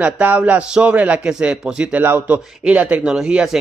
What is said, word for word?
una tabla sobre la que se deposita el auto y la tecnología se